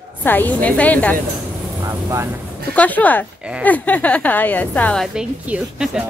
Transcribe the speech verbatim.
Sasa hii unaweza enda? Hapana. Uko sure? Eh. Haya, sawa, thank you. Sawa.